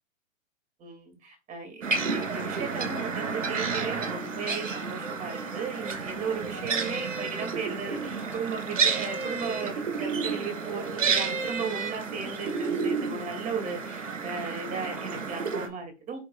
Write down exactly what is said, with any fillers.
ம். அ இந்த இந்த விஷயத்த வந்து உங்ககிட்ட கேட்கவே உண்மையிலேயே சந்தோஷமா இருக்கு. என் எந்த ஒரு விஷயமுமே இப்ப இடம்பெயர்ந்து குடும்பம் விட்டு அ குடும்பத்த விட்டு வெளிய போறதுக்கு திரும்ப ஒண்ணா சேர்ந்து இருக்கிறது, இது ஒரு நல்ல ஒரு அ இதா எனக்கு அனுபவமா இருக்குது.